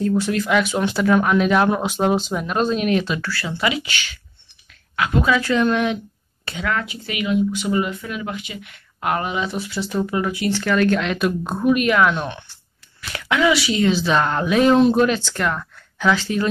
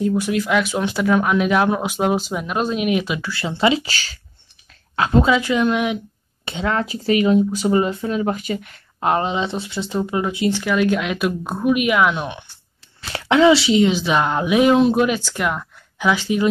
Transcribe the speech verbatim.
který působí v Ajaxu Amsterdam a nedávno oslavil své narozeniny, je to Dušan Tadić. A pokračujeme k hráči, který loni působil ve Fenerbahče, ale letos přestoupil do čínské ligy a je to Giuliano. A další hvězda, Leon Goretzka, hráč, který